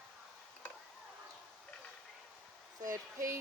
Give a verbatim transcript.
Third piece.